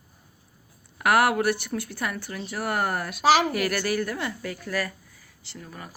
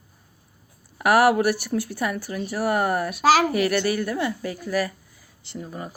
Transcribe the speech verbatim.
Aa burada çıkmış bir tane turuncu var. Ben Hile değil değil mi? Bekle. Şimdi buna